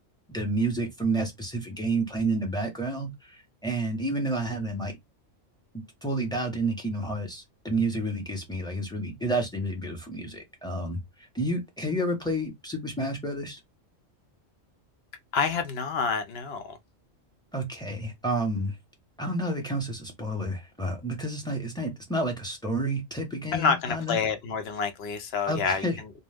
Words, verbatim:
the music from that specific game playing in the background. And even though I haven't like fully dived into Kingdom Hearts, the music really gets me. Like it's really, it's actually really beautiful music. Um, do you have you ever played Super Smash Brothers? I have not. No. Okay. Um, I don't know if it counts as a spoiler, but because it's not, it's not, it's not like a story type of game. I'm not gonna kinda. play it more than likely. So yeah, you Okay. can